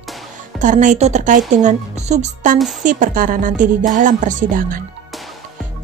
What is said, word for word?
karena itu terkait dengan substansi perkara nanti di dalam persidangan.